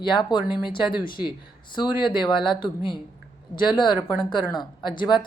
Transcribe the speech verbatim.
या पौर्णिमेच्या दिवशी सूर्यदेवाला तुम्ही जल अर्पण करणं अजिबात